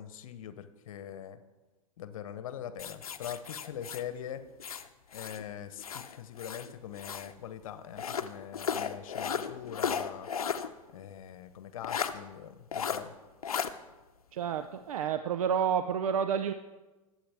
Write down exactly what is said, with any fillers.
consiglio perché davvero ne vale la pena. Tra tutte le serie eh, spicca sicuramente come qualità e anche come, come sceneggiatura, eh, come casting. Certo, eh, proverò, proverò a dargli un